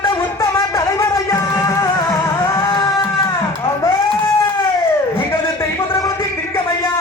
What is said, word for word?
உத்தம தலைவர் ஐயா எங்களது தெய்வ திரவத்தின் திட்டம் ஐயா